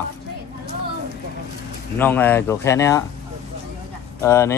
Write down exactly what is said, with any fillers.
弄个狗看呢，呃，那。